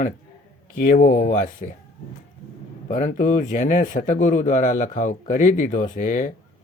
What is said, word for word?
પણ કેવો અવાજ છે, પરંતુ જેને સતગુરુ દ્વારા લખાવ કરી દીધો છે